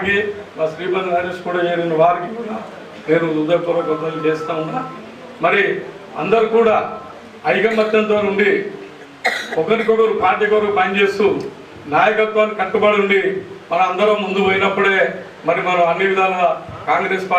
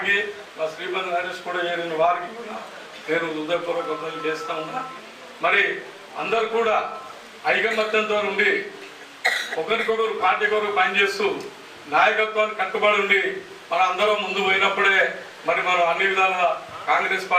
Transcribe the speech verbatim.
మా శ్రీమతి నరేష్ కూడా చేరిన వారికి కూడా నేను హృదయపూర్వక చేస్తూ ఉన్నా. మరి అందరు కూడా ఐకమత్యంతో ఉండి ఒకరికొకరు పార్టీకొకరు పనిచేస్తూ నాయకత్వాన్ని కట్టుబడి ఉండి మన అందరం ముందు పోయినప్పుడే మరి మనం అన్ని విధాలుగా కాంగ్రెస్